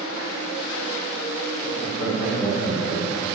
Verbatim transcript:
(no speech)